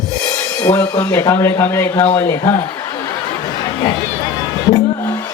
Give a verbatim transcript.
ओळख करून घ्या. कांबळे कांबळे नाव आले. हा